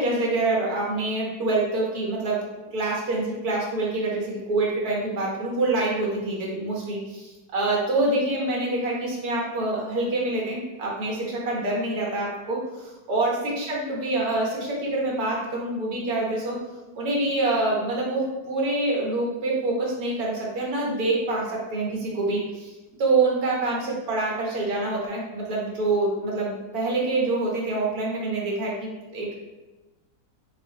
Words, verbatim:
जैसे कि अगर आपने ट्वेल्थ की मतलब क्लास टेन से क्लास ट्वेल्व की अगर जैसे कि कोविड के टाइम की बात करूँ, वो लाइट होती थी इधर मोस्टली। अ, तो देखिए मैंने देखा है कि इसमें आप अ, हल्के में लेते हैं, आपने शिक्षक का डर नहीं रहता आपको और शिक्षक भी अ, शिक्षक की अगर मैं बात करूँ, वो भी क्या जैसो उन्हें भी अ, मतलब वो पूरे लोग पे फ़ोकस नहीं कर सकते और ना देख पा सकते हैं किसी को भी। तो उनका काम सिर्फ़ पढ़ाकर चल जाना होता है। मतलब जो मतलब पहले के जो होते थे ऑफ़लाइन में मैंने देखा है कि एक